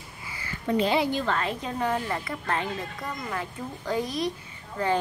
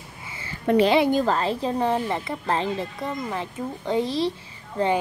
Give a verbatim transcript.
Mình nghĩ là như vậy, cho nên là các bạn đừng có mà chú ý về